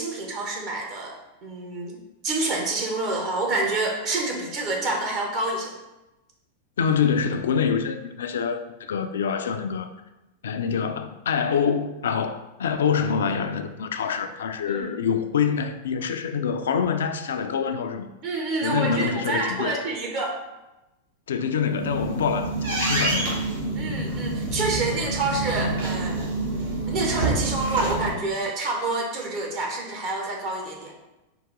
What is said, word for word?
精品超市买的，嗯，精选鸡胸肉的话，我感觉甚至比这个价格还要高一些。嗯，对对是的，国内有些那些那个比较像那个，哎，那叫爱欧，然后爱欧什么玩意儿？那个那个超市，它是永辉，哎，也是是那个华润万家旗下的高端超市嘛。嗯嗯，对，那个那个我觉得咱俩说的确实挺好。是一个。对对，就那个，但我们报了四百多吧。嗯嗯，确实那个超市，呃，那个超市鸡胸肉，我感觉差不多就是这个价，甚至还要再高一点点。